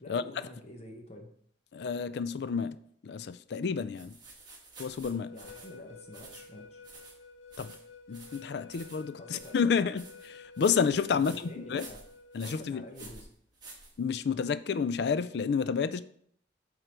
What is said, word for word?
لا آه، قول مثلا ايه زي ايه طيب. آه، كان سوبرمان للاسف تقريبا يعني. هو سوبرمان. يا عم لا بس مالكش مالكش. طب انت حرقت لي برضه كنت. خلاص بقى. بص انا شفت عامه اتفرجت على انمي فيديوهات. انا شفت اتفرجت على في... انهي جزء؟ مش متذكر ومش عارف لان ما تابعتش.